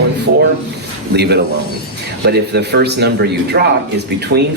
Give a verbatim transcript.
four, leave it alone. But if the first number you draw is between